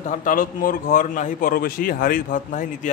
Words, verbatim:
ডালত মোর ঘর নাহি পরবেশী, হাড়ির ভাত নাহি নীতি